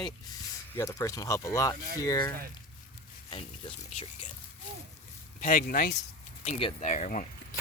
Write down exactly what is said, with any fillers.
The other person will help a lot here. And just make sure you get peg nice and good there. I want